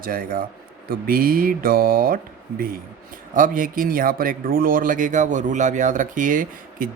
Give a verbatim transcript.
जाएगा, तो B dot B. अब लेकिन यहाँ पर एक रूल और लगेगा, वो रूल आप याद रखिए कि